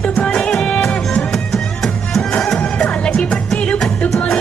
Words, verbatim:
కట్టుకొని